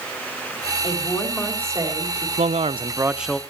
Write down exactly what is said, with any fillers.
A boy might say, long arms and broad shoulders.